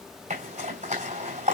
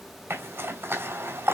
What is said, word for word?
(no speech)